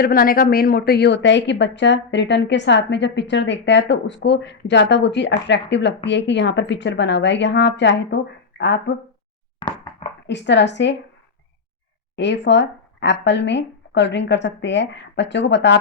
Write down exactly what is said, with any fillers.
बनाने का main motto ये होता है कि बच्चा रिटर्न के साथ में जब पिक्चर देखता है तो उसको ज़्यादा वो चीज़ अट्रैक्टिव लगती है कि यहाँ पर पिक्चर बना हुआ है। यहाँ आप चाहे तो आप इस तरह से ए फॉर एप्पल में कलरिंग कर सकते हैं। बच्चों को बता